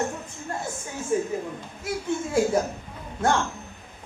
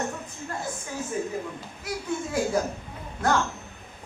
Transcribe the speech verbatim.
Sila essence, itigregan. Na,